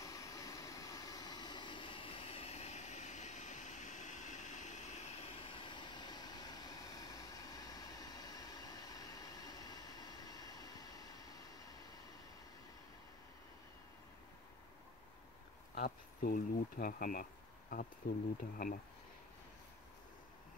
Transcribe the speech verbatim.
Absoluter Hammer. Absoluter Hammer.